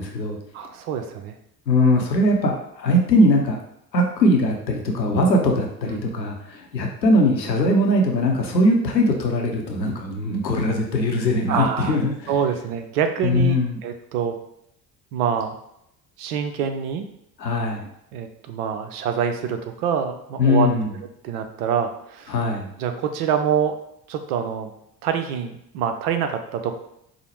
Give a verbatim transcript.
ですけど、あ、そうですよね。うん、それがやっぱ相手になんか悪意があったりとか、わざとだったりとか、やったのに謝罪もないとか、なんかそういう態度取られると、なんか、うん、これは絶対許せねえなっていう。そうですね。逆に、うん、えっと、まあ、真剣に、はい。えっと、まあ、謝罪するとか、まあ、終わるってなったら、はい。じゃあこちらも、ちょっとあの、足りひん、まあ、足りなかったと